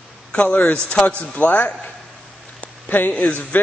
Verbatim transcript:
Color is tux black. Paint is very